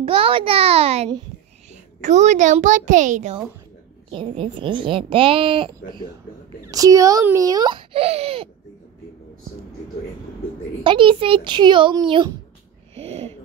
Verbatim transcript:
Golden. Golden potato. Chiều miếu. What do you say, chiều miếu?